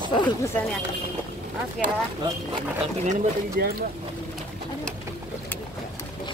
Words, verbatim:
Oh, pesan ya. Maaf ya. Mbak, kaki nenek Mbak tadi jalan, Mbak.